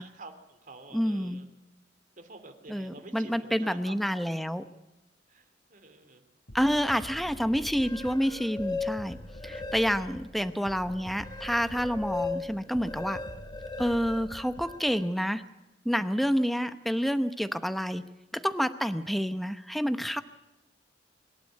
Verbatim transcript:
นะครับของเขาออืะเออม แล้วพอแบบอย่าเองเงี้ยเราไม่มัน มันเป็นชินมันก็แบบนี้นานแล้ว เออ เออ อาจ ใช่ อาจจะไม่ชิน คิดว่าไม่ชิน ใช่ แต่อย่าง แต่อย่างตัวเรา เงี้ย ถ้า ถ้าเรามอง ใช่ไหม ก็เหมือนกับว่า เออ เขาก็เก่งนะ หนังเรื่องเนี้ยเป็นเรื่องเกี่ยวกับอะไร ก็ต้องมาแต่งเพลงนะให้มันเข้า